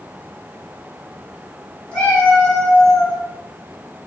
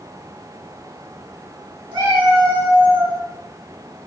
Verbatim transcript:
(no speech)